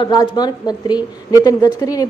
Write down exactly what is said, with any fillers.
राजमार्ग मंत्री नितिन गडकरी ने